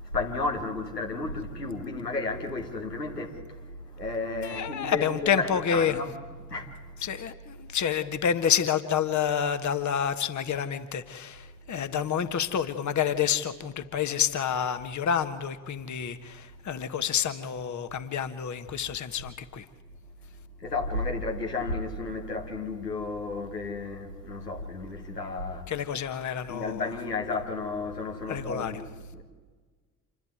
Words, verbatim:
spagnole sono considerate molto di più, quindi magari anche questo semplicemente... Eh, eh beh, un tempo che... No? Se, cioè, dipende sì dal, dal, dalla, insomma, chiaramente eh, dal momento storico, magari adesso appunto il paese sta migliorando e quindi eh, le cose stanno cambiando in questo senso anche qui. Esatto, magari tra dieci anni nessuno metterà più in dubbio che, non so, le università... Che le cose non erano... In Albania, esatto, no, sono, sono regolari.